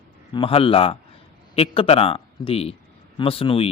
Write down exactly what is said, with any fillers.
ਮਹੱਲਾ ਇੱਕ ਤਰ੍ਹਾਂ ਦੀ ਮਸਨੂਈ